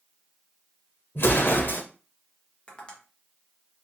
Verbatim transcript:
(no speech)